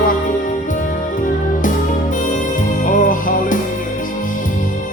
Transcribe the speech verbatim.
Oh, hallelujah.